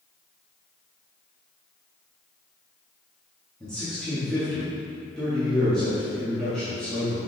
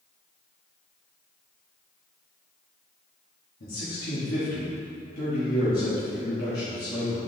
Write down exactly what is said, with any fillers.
In sixteen fifty, thirty years after the introduction of slavery,